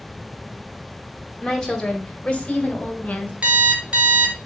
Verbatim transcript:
My children, receive an old man.